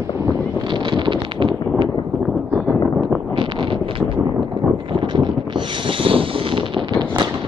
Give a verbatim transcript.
(no speech)